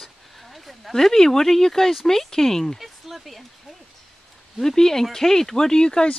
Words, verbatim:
Libby, what are you guys making? It's Libby and Kate. Libby and We're, Kate, what are you guys